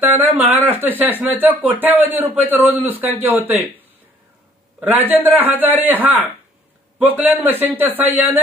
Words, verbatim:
असताना महाराष्ट्र शासनाचं कोट्यावधी रुपयाचं रोज नुकसान होतंय। राजेंद्र हजारे हा पोकलॅन मशीनच्या साह्याने